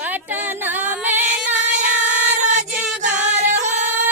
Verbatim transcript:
पटना में